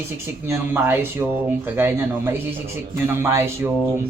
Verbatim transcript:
Isisiksik nyo ng maayos yung, kagaya nyo, no, maisisiksik nyo ng maayos yung